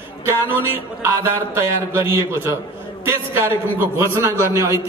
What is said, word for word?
कानुनी आधार तयार गरिएको छ। त्यस कार्यक्रमको घोषणा गर्ने